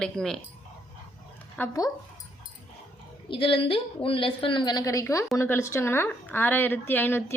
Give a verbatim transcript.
கிடைக்குமே. அப்போது இதுலேருந்து ஒன்று லெஸ் பண்ண நமக்கு என்ன கிடைக்கும்? ஒன்று கழிச்சிட்டாங்கன்னா ஆறாயிரத்தி ஐநூற்றி